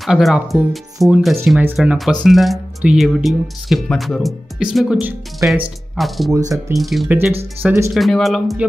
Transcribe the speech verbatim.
अगर आपको phone customise करना पसंद आए तो ये वीडियो स्किप मत करो। इसमें कुछ बेस्ट आपको बोल सकते हैं कि विजेट्स सजेस्ट करने वाला हूँ या